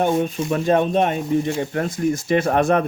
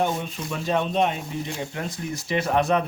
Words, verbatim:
उहे सुबनि जा हूंदा ऐं ॿियूं जेके प्रिंसली स्टेट्स आज़ादु